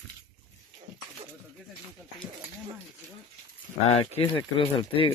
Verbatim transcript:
Aquí se cruza el tigre.